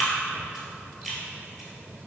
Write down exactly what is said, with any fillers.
(no speech)